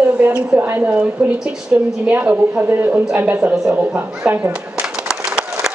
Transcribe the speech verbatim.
werden für eine Politik stimmen, die mehr Europa will und ein besseres Europa. Danke.